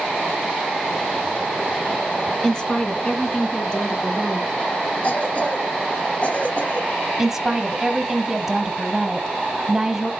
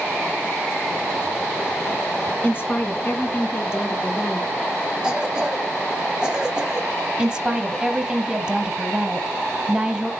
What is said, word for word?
In spite of everything he had done to prevent it, in spite of everything he had done to prevent it, Nigel